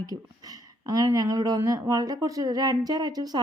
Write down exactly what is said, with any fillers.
അങ്ങനെ ഞങ്ങളിവിടെ വന്ന് വളരെ കുറച്ച് ഒരു അഞ്ചാറ് ഐറ്റം